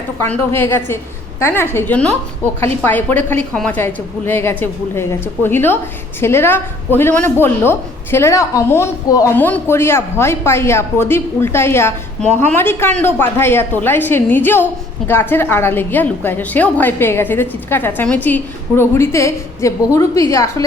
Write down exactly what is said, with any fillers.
এত কাণ্ড হয়ে গেছে, তাই না? সেই জন্য ও খালি পায়ে পড়ে খালি ক্ষমা চাইছে, ভুল হয়ে গেছে ভুল হয়ে গেছে। কহিল ছেলেরা কহিল মানে বলল, ছেলেরা অমন অমন করিয়া ভয় পাইয়া প্রদীপ উল্টাইয়া মহামারী কাণ্ড বাঁধাইয়া তোলায় সে নিজেও গাছের আড়ালে গিয়া লুকাইছে। সেও ভয় পেয়ে গেছে, যে চিৎকার চেঁচামেচি হুড়োহুড়িতে যে বহুরূপী যে আসলে